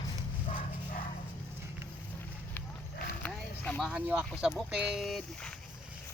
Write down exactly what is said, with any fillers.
Guys, samahan nyo ako sa bukid.